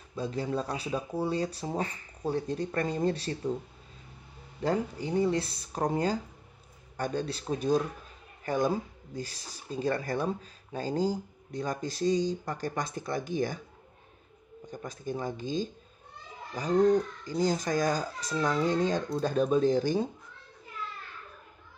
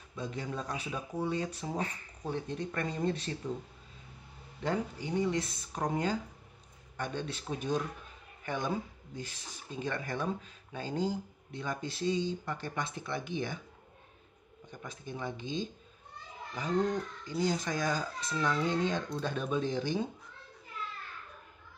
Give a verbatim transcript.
bagian belakang sudah kulit, semua kulit, jadi premiumnya di situ. Dan ini list chrome-nya, ada di sekujur helm, di pinggiran helm. Nah ini dilapisi pakai plastik lagi ya, pakai plastikin lagi. Lalu ini yang saya senangi, ini udah double D-ring.